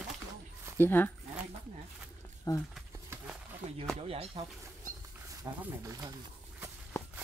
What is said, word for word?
Vậy hả? Nè đây bắp nè. Ờ. Bắp này vừa chỗ vậy không? À, bắp này bự hơn.